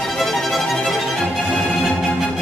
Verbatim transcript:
(no speech)